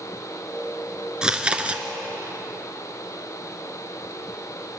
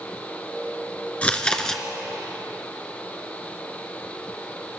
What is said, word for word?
(no speech)